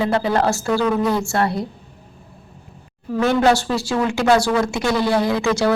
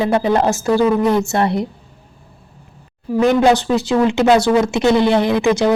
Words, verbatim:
आपल्याला अस्तर जोडून घ्यायचं आहे। मेन ब्लाउज पीसची उलटी बाजू वरती केलेली आहे, त्याच्यावर